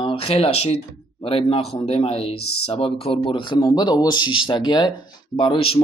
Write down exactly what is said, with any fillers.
хеле шид реб нахондем ай сабаби кор бори хидмон буд овоз шиштагӣ барои шумо